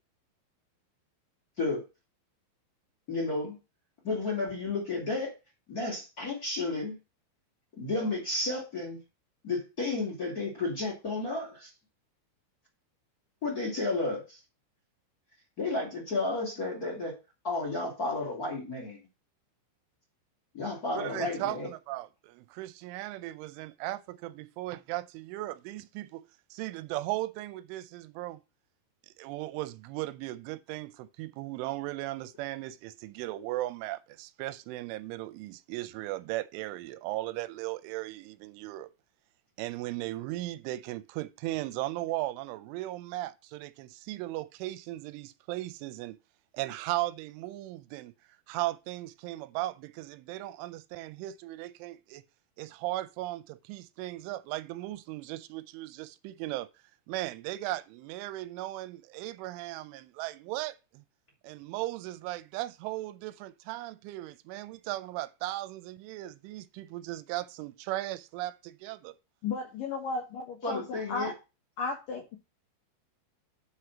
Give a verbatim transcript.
to, you know, but whenever you look at that, that's actually them accepting the things that they project on us. What they tell us? They like to tell us that, that, that oh, y'all follow the white man. Y'all follow the white man. What are they talking about? Christianity was in Africa before it got to Europe. These people, see, the, the whole thing with this is, bro, it was would be a good thing for people who don't really understand this is to get a world map, especially in that Middle East, Israel, that area, all of that little area, even Europe. And when they read, they can put pins on the wall on a real map so they can see the locations of these places and, and how they moved and how things came about. Because if they don't understand history, they can't, it, it's hard for them to piece things up. Like the Muslims, that's what you was just speaking of. Man, they got Mary knowing Abraham and like what? And Moses, like that's whole different time periods, man. We talking about thousands of years. These people just got some trash slapped together. But you know what, Brother Johnson, I, I think